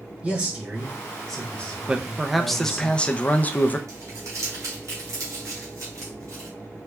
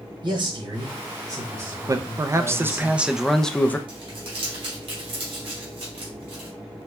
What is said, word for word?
Yes, dearie, said Missus But perhaps this passage runs to a ver-